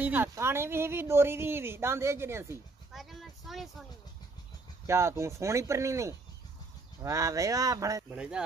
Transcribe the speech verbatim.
काने भी भी डोरी भी भी डांदे जने सी पर मैं सोनी सोनी क्या तू सोनी पर नहीं नहीं वाह भाई वाह बड़े बड़े